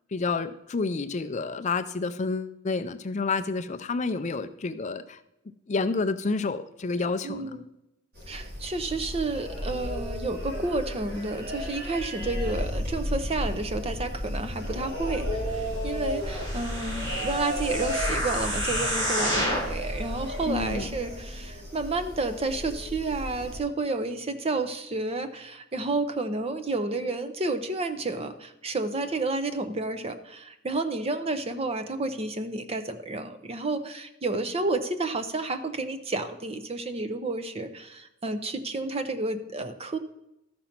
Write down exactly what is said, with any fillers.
比较注意这个垃圾的分类呢？就是扔垃圾的时候，他们有没有这个严格地遵守这个要求呢？嗯。确实是，呃，有个过程的。就是一开始这个政策下来的时候，大家可能还不太会。因为，嗯，扔垃圾也扔习惯了嘛，就扔一个垃圾桶里。然后后来是慢慢地在社区啊，就会有一些教学，然后可能有的人就有志愿者守在这个垃圾桶边儿上，然后你扔的时候啊，他会提醒你该怎么扔。然后有的时候我记得好像还会给你奖励，就是你如果是，呃，去听他这个，呃，课